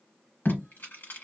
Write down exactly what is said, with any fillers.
(no speech)